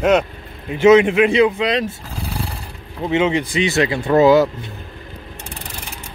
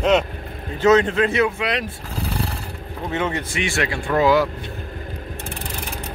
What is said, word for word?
Uh, enjoying the video, friends? Hope you don't get seasick and throw up.